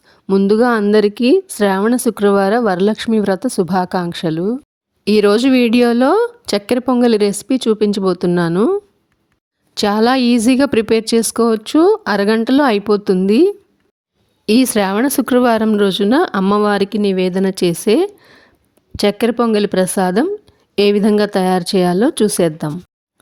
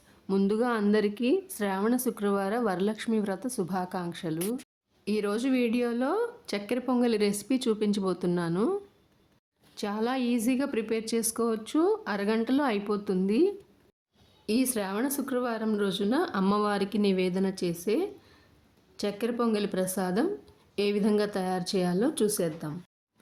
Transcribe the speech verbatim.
ముందుగా అందరికీ శ్రావణ శుక్రవార వరలక్ష్మి వ్రత శుభాకాంక్షలు. ఈరోజు వీడియోలో చక్కెర పొంగలి రెసిపీ చూపించబోతున్నాను. చాలా ఈజీగా ప్రిపేర్ చేసుకోవచ్చు, అరగంటలో అయిపోతుంది. ఈ శ్రావణ శుక్రవారం రోజున అమ్మవారికి నివేదన చేసే చక్కెర పొంగలి ప్రసాదం ఏ విధంగా తయారు చేయాలో చూసేద్దాం.